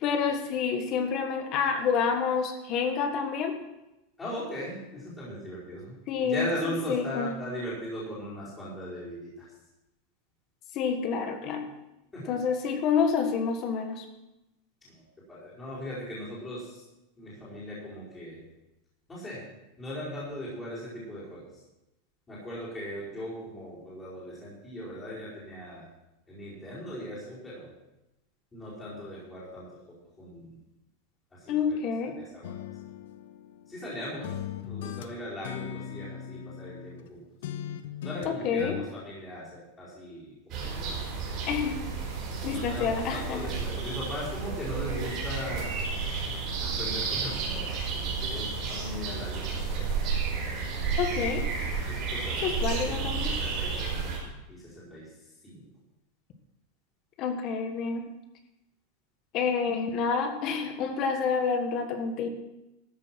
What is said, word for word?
Pero sí, siempre me... Ah, jugábamos Jenga también. Ah, okey, eso también es divertido. Ya de Sí, adulto sí, está está con... divertido con unas cuantas bebiditas. Sí, claro, claro. Entonces sí, juegos así más o menos. No, qué padre. No, fíjate que nosotros, mi familia como que, no sé, no eran tanto de jugar ese tipo de juegos. Me acuerdo que yo como, pues, adolescentillo, ¿verdad? Ya tenía el Nintendo y eso, pero no tanto de jugar tantos jue jun así Ok. juegos de mesa o algo así. Sí salíamos, nos gustaba ir a lagos y así pasar el tiempo juntos. No era como Ok. que éramos familia as así como éramos Distanciada. más jóvenes. A mis papás como que no les gusta aprender cosas nuevas, como que ellos están muy a la distancia. Ok. Su Eso es esposa válido tiene también. sesenta y dos y sesenta y cinco. Ok, bien. Eh, nada, un placer hablar un rato contigo.